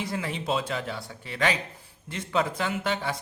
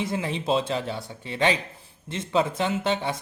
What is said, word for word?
से नहीं पहुंचा जा सके, राइट। जिस पर्सन तक